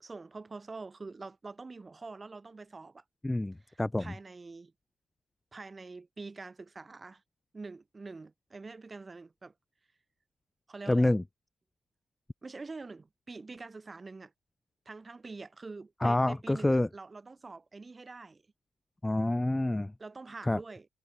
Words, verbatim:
ส่ง proposal คือเราเราต้องมีหัวข้อแล้วเราต้องไปสอบอะอืมครับผมภายในภายในปีการศึกษาหนึ่งหนึ่งเอ้ยไม่ใช่ปีการศึกษาหนึ่งแบบเขาเรียกเทอว่ามอะไรหนึ่งไม่ใช่ไม่ใช่เทอมหนึ่งปีปีการศึกษาหนึ่งอะทั้งทั้งปีอะคืออ๋ในอในปีก็หนึ่คืงออะเราเราต้องสอบไอ้นี่ให้ได้อ๋อเราต้องผ่าคนรับด้วย